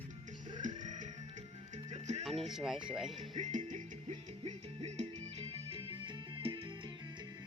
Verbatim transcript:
อันนี้สวยสวย